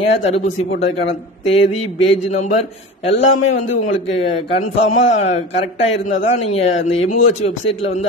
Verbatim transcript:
தடுப்பூசி போட்டதுக்கான தேதி, page number எல்லாமே வந்து உங்களுக்கு கன்ஃபார்மா கரெக்டா இருந்தா தான் நீங்க அந்த எம்ஓஹெச் வெப்சைட்ல வந்து